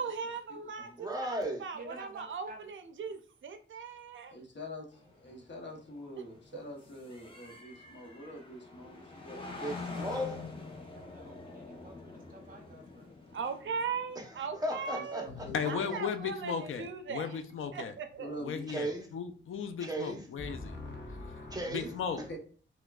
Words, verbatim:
don't have a lot to right. talk about. When I'm gonna open it and just sit there. Hey, shout out, hey, shout out to, uh, shout out to uh, Big Smoke. What up, Big Smoke? Big Smoke. Okay, okay. Hey, where where Big Smoke at? Where Big Smoke at? Where he at? Who who's Big Smoke? Where is he? Big Smoke.